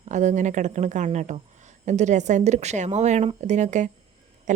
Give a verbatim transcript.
അതങ്ങനെ കിടക്കണ കാണണം കേട്ടോ. എന്തൊരു രസം, എന്തൊരു ക്ഷമ വേണം ഇതിനൊക്കെ.